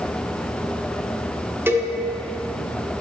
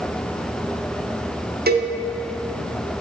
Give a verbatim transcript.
(no speech)